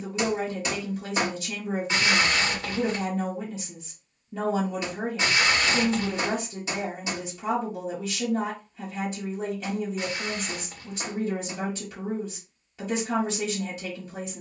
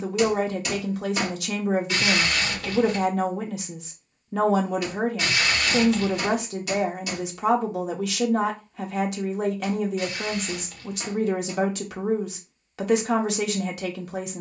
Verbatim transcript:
the wheelwright had taken place in the chamber of the inn, it would have had no witnesses. No one would have heard him. Things would have rested there, and it is probable that we should not have had to relate any of the occurrences which the reader is about to peruse. But this conversation had taken place in